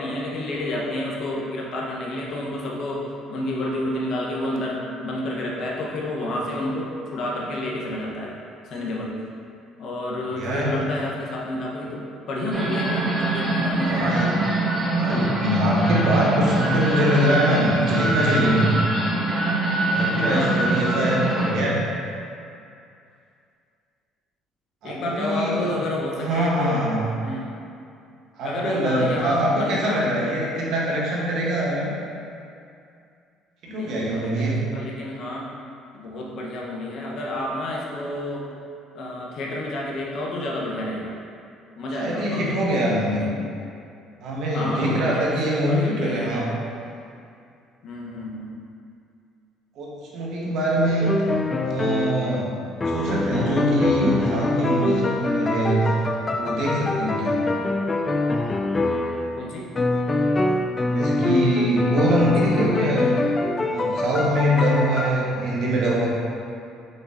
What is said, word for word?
हैं, लेकिन लेडी जाती हैं उसको गिरफ्तार करने के लिए, तो उनको सबको उनकी वर्दी-वर्दी निकाल के वो अंदर बंद करके रखता है, तो फिर वो वहाँ से उनको छुड़ा करके लेके चला जाता है सनी देओल। और जो हाँ, लड़ता है उसके साथ में काफ़ी तो बढ़िया मूवी है एकदम, आप देखने का मज़ा आ जाएगा। मतलब आपके बात को सुन के मुझे लग रहा है ना देखना चाहिए मुझे। मतलब बिना स्टोरी देखे यार बढ़िया है। एक बार आपका नहीं तो अगर हो सके हाँ तो हाँ, हुँ, अगर आपको अ, ल, आ, यहाँ आपको मतलब कैसा लग रहा है ये कितना कलेक्शन करेगा ये? हिट हो गया नहीं ये मुझे मूवी नहीं ये? पता, लेकिन हाँ, बहुत बढ़िया मूवी है। अगर आप ना इसको अ, थिएटर में जाके देख पाओ तो ज़्यादा बढ़िया रहेगा, मज़ा आएगा शायद ये आपको हिट हो गया मतलब। देखने में। हाँ मैं हाँ, हाँ, देख हाँ, रहा था कि ये सुपर मूवी हिट हिट हो गया, गई है। हाँ। हुँ, हुँ, हुँ। और उस मूवी के बारे में अ, सोच सकते हैं जो कि साउथ की मूवीज है वो देख सकते हैं क्या? कौन-सी? जैसे कि वो वाला मूवी देखे हो क्या? अ, साउथ में डब हुआ है, हिंदी में डब हुआ है।